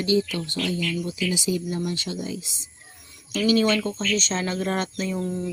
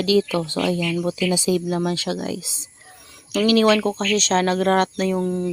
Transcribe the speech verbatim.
dito. So, ayan. Buti na save naman siya, guys. Nung iniwan ko kasi siya, nagrarat na yung